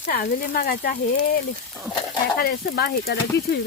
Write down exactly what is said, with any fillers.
자, 윌리妈妈 자, 해. 자, 가래 스마 해 가라. 기출